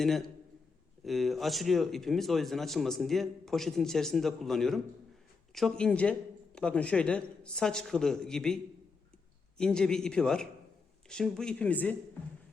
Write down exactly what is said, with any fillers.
Yine e, açılıyor ipimiz, o yüzden açılmasın diye poşetin içerisinde kullanıyorum. Çok ince, bakın şöyle saç kılı gibi ince bir ipi var. Şimdi bu ipimizi